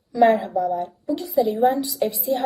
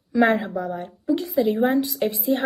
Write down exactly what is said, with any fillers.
Merhabalar. Bugün sizlere Juventus F C